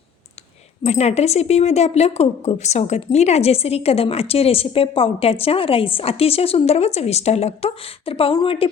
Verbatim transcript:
भन्नाट रेसिपीमध्ये आपलं खूप खूप स्वागत. मी राजेश्री कदम. आजची रेसिपी पावट्याचा राईस. अतिशय सुंदर व चविष्ट लागतो. तर पाऊण वाटी